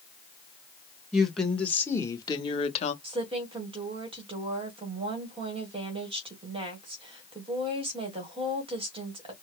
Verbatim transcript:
You've been deceived in your attempt. Slipping from door to door, from one point of vantage to the next, the boys made the whole distance of